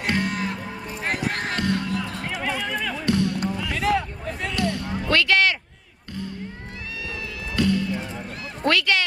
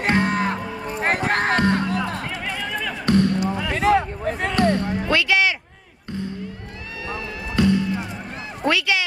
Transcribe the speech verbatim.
Wicket. Wicket.